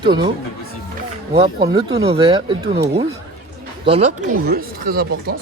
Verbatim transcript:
Tonneau. On va prendre le tonneau vert et le tonneau rouge dans l'ordre qu'on veut, c'est très important.